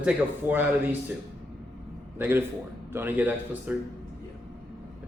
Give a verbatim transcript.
Take a four out of these two. Negative four. Don't I get x plus three? Yeah.